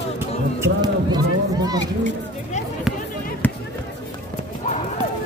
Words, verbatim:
Entrada, por favor, con Madrid.